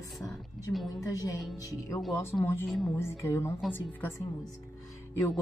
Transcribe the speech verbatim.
de muita gente. Eu gosto um monte de música, eu não consigo ficar sem música. Eu